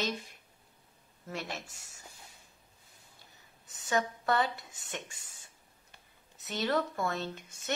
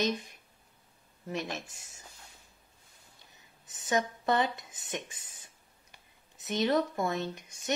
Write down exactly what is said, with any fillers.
five minutes. Sub part six. zero point six